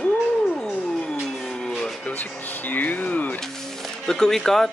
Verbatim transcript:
Ooh, those are cute. Look what we got